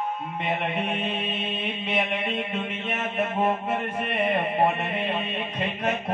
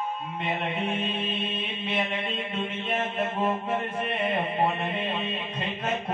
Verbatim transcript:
melody melody दुनिया दगो कर से मोनवी खैना